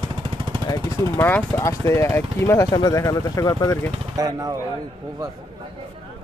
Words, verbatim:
কিছু মাছ আসছে, কি মাছ আসছে আমরা দেখানোর চেষ্টা করবো আপনাদেরকে।